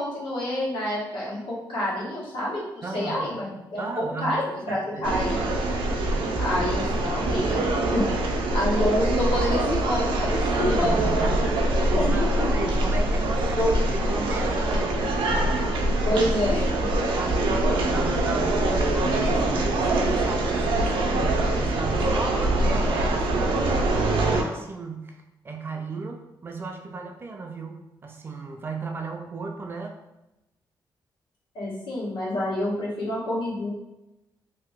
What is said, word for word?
Continuei na época um pouco carinho, sabe, não sei Aham. aí, mas é um Ah, pouco ah, caro com aqui no Brasil certeza. cai aí assim na horrível. Agora eu estou fazendo esse hobby para ver se eu volto a fazer alguma coisa. Exatamente, como é que é? Quanto tempo ficou mesmo na brincadeira? Pois é. Aqui agora na na Austrália, pelo menos assim, o pessoal tem salas especializadas, sabe. É é assustador. Então assim, é carinho, mas eu acho que vale a pena, viu. Assim, vai trabalhar o corpo, né. É sim, mas aí eu prefiro uma corridinha.